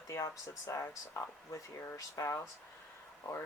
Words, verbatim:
the opposite sex with your spouse, or